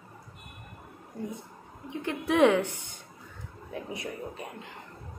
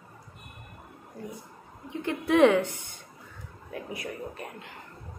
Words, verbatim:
Look at this. Let me show you again.